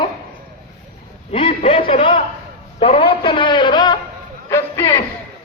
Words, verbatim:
ಈ ದೇಶದ ಸರ್ವೋಚ್ಚ ನ್ಯಾಯಾಲಯದ ಜಸ್ಟಿಸ್